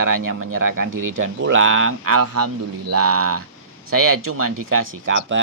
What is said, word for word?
caranya menyerahkan diri dan pulang, alhamdulillah saya cuma dikasih kabar